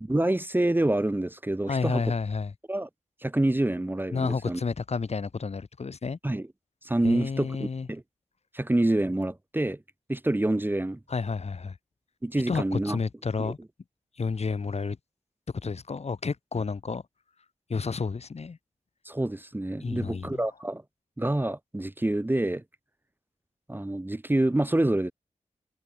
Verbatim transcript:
歩合制ではあるんですけど、はいはい一箱はいはい。からひゃくにじゅうえんもらえるん何箱ですよね。詰めたかみたいなことになるってことですね。はい。さんにん一組えー、でひゃくにじゅうえんもらって、で、ひとりよんじゅうえん。はいはいはいはい。いちじ一箱詰かんに何めたら箱よんじゅうえんもらえるってことですか？あ、結構なんか良さそうですね。そうですね。で、いいな、いい僕らな。が時給で、あの、時給、まあ、それぞれ